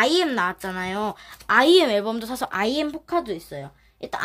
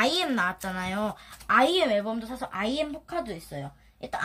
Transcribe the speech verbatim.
아이엠 나왔잖아요. 아이엠 앨범도 사서 아이엠 포카도 있어요. 일단